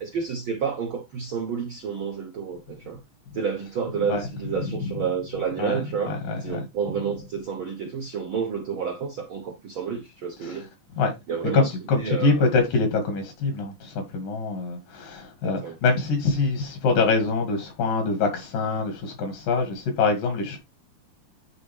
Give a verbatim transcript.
Est-ce que ce serait pas encore plus symbolique si on mangeait le taureau, en fait, tu vois? C'est la victoire de la Ouais, civilisation sur la, sur ouais, l'animal, tu ouais, vois. ouais, Si on ouais. prend vraiment toute cette symbolique et tout, si on mange le taureau à la fin, c'est encore plus symbolique, tu vois ce que je veux dire? Ouais. Il y a Et vraiment comme, ce comme côté. tu dis, euh, peut-être qu'il n'est pas comestible, hein, tout simplement. euh, euh, Attends. même si, si, si pour des raisons de soins, de vaccins, de choses comme ça, je sais par exemple les, ch-